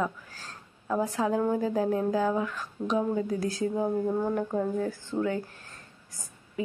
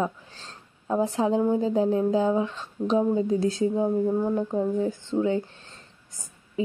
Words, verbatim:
আবার ছাদের মধ্যে দেন এনে আবার গমলে দিয়ে দিছি গম মনে করেন যে চুড়াই